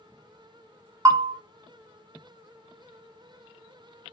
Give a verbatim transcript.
(no speech)